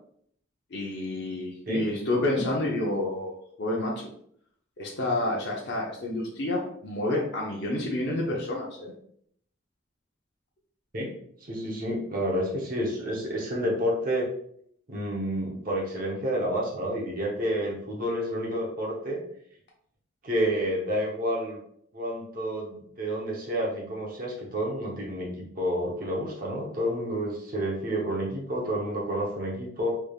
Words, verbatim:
Y, y Sí. estuve pensando y digo, joder, macho, esta, o sea, esta, esta industria mueve a millones y millones de personas, ¿eh? Sí, sí, sí, sí. La verdad es que sí, es, es, es el deporte mm, por excelencia de la masa, ¿no? Y diría que el fútbol es el único deporte que da igual cuánto, de dónde seas ni cómo seas, que todo el mundo tiene un equipo que le gusta, ¿no? Todo el mundo se decide por un equipo, todo el mundo conoce un equipo.